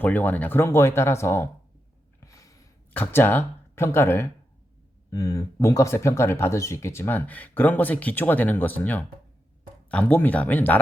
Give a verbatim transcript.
보려고 하느냐, 그런 거에 따라서 각자 평가를 음, 몸값의 평가를 받을 수 있겠지만, 그런 것에 기초가 되는 것은요 안 봅니다. 왜냐면 나라